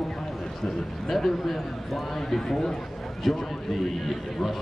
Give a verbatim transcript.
Pilots that have never been flying before join the Rush.